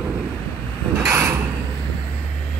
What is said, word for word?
(no speech)